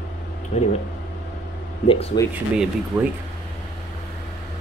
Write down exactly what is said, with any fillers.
Anyway, next week should be a big week.